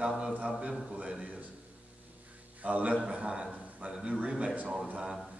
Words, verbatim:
I don't know how biblical that is. Uh, Left Behind, but I do remakes all the time.